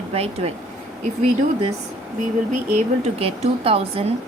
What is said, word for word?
by twelve. If we do this, we will be able to get two thousand